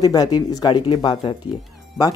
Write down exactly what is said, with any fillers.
बेहतरीन इस गाड़ी के लिए बात रहती है। बाकी